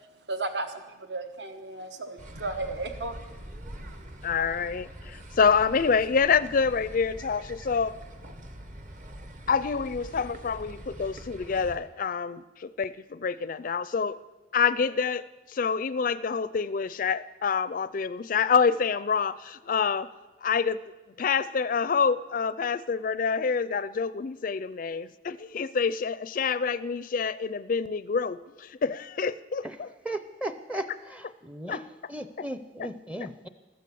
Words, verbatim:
because I got some people that came in, so go ahead. All right. So um, anyway, yeah, that's good right there, Tasha. So I get where you was coming from when you put those two together. Um, so thank you for breaking that down. So I get that. So even like the whole thing with Shaq, um, all three of them. Shaq, I always say I'm wrong. Uh, I got Pastor uh, Hope, uh, Pastor Vernell Harris got a joke when he say them names. He say Sha- Shadrach, Meshach, and Abednego.